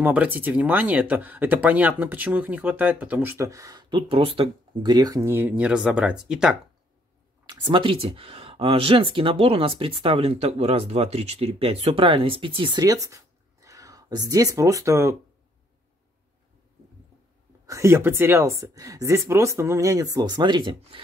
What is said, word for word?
Обратите внимание, это, это понятно, почему их не хватает, потому что тут просто грех не, не разобрать. Итак, смотрите, женский набор у нас представлен, раз, два, три, четыре, пять, все правильно, из пяти средств. Здесь просто... Я потерялся. Здесь просто, ну, у меня нет слов. Смотрите,